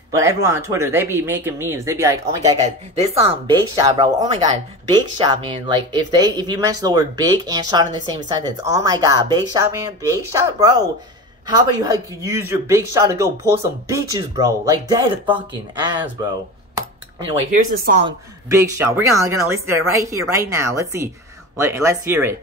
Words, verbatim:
But everyone on Twitter, they be making memes. They be like, oh my god, guys, this song Big Shot, bro. Oh my god, Big Shot, man. Like, if they, if you mention the word big and shot in the same sentence, oh my god, Big Shot, man, Big Shot, bro. How about you like, use your big shot to go pull some bitches, bro? Like, dead fucking ass, bro. Anyway, here's the song Big Shot. We're gonna, gonna listen to it right here, right now. Let's see. Let, let's hear it.